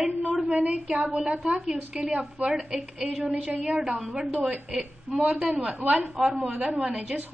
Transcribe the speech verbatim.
node मैंने क्या बोला था कि उसके लिए अपवर्ड एक एज होनी चाहिए और डाउनवर्ड दो मोर देन वन और मोर देन वन एजेस